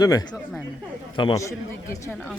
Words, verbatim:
Değil mi? Çok memnun. Tamam. Şimdi geçen